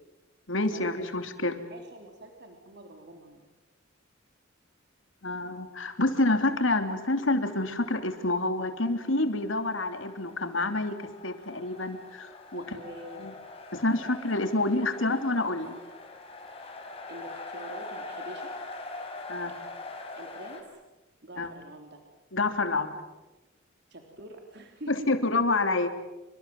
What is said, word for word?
ماشي ما فيش مشكلة. اشهر مسلسل محمد رمضان عمله. آه. بصي أنا فاكرة المسلسل بس مش فاكرة اسمه، هو كان فيه بيدور على ابنه، كان معاه مي كساب تقريبا، وكان، بس أنا مش فاكرة الاسم، ودي اختيارات وأنا أقولك. الاختيارات حبيشه، آه. البرنس، جعفر آه. العمدة. جعفر العمدة. شطور. بصي برافو عليا.